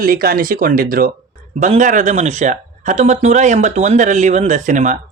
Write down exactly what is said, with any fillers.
ಅಲ್ಲಿ ಕಾಣಿಸಿಕೊಂಡಿದ್ರು. ಬಂಗಾರದ ಮನುಷ್ಯ ಹತ್ತೊಂಬತ್ತು ನೂರ ಎಂಬತ್ತೊಂದರಲ್ಲಿ ಬಂದ ಸಿನಿಮಾ.